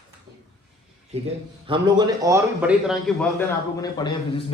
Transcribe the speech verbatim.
ठीक है। हम लोगों ने और भी बड़ी तरह के वर्क डन आप लोगों ने पढ़े हैं फिजिक्स में।